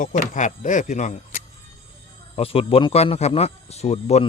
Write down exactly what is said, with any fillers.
ควรผัดเด้อพี่น้องเอาสูตรบนก่อนนะครับเนาะสูตรบน